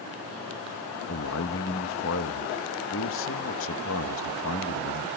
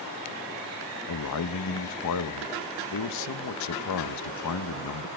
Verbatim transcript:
Arriving in Twilight, they were somewhat surprised to find the land